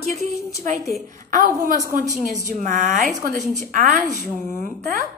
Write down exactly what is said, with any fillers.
Aqui o que a gente vai ter? Algumas continhas de mais, quando a gente ajunta,